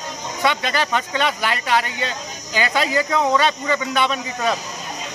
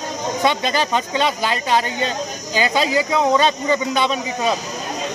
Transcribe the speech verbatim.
सब जगह first class light आ रही है। ऐसा ये क्यों हो रहा है पूरे वृंदावन की तरफ?